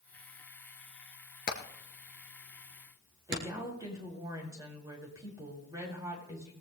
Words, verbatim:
They galloped into Warrenton, where the people, red-hot as